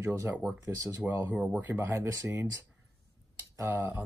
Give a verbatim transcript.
individuals that work this as well, who are working behind the scenes uh, on